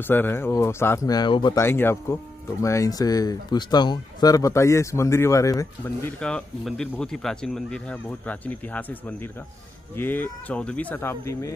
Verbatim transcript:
Sir है वो साथ में आए, वो बताएंगे आपको, तो मैं इनसे पूछता हूँ। सर बताइए इस मंदिर के बारे में। मंदिर का मंदिर बहुत ही प्राचीन मंदिर है, बहुत प्राचीन इतिहास है इस मंदिर का। ये चौदहवीं शताब्दी में